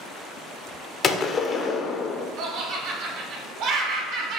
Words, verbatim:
(no speech)